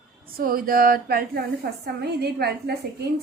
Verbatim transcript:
so இதை டுவெல்த்தில் வந்து ஃபஸ்ட் செம்மு, இதே டுவெல்த்தில் செகண்ட்